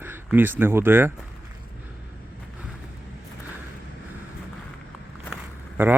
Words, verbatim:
міст не гуде.